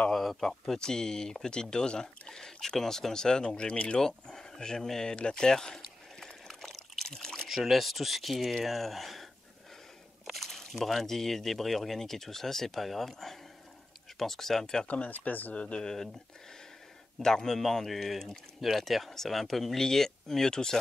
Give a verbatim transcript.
par, par petit, petite dose. Hein. Je commence comme ça, donc j'ai mis de l'eau, j'ai mis de la terre. Je laisse tout ce qui est euh, brindilles et débris organiques et tout ça, c'est pas grave. Je pense que ça va me faire comme une espèce de, de d'armement du, de la terre. Ça va un peu lier mieux tout ça.